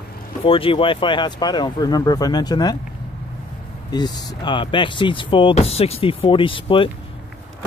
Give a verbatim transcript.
four G Wi-Fi hotspot. I don't remember if I mentioned that. These uh, back seats fold sixty forty split.